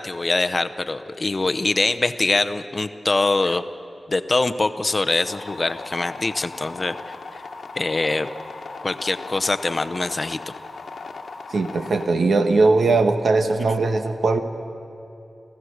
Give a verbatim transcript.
te voy a dejar, pero y voy- iré a investigar un, un todo, de todo un poco sobre esos lugares que me has dicho. Entonces, eh, cualquier cosa te mando un mensajito. Sí, perfecto. Y yo, yo voy a buscar esos nombres de esos pueblos